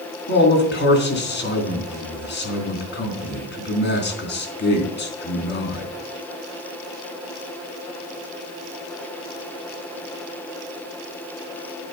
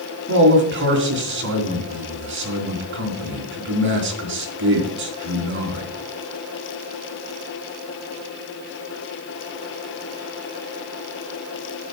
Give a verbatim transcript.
Paul of Tarsus silently with a silent company to Damascus gates drew nigh.